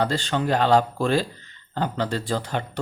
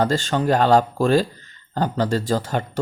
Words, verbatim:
তাদের সঙ্গে আলাপ করে আপনাদের যথার্থ